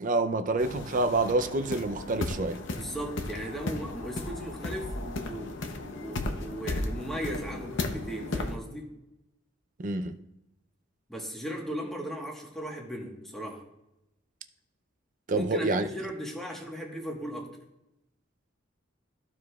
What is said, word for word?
اه هما طريقتهم شبه بعض، هو سكولز اللي مختلف شويه. بالظبط، يعني ده مم... سكولز مختلف ويعني و... مميز عنهم حبتين، فاهم قصدي؟ امم بس جيرارد ولامبرد انا ما اعرفش اختار واحد بينهم بصراحه. طب هو ممكن اميل يعني لجيرارد شويه عشان انا بحب ليفربول اكتر.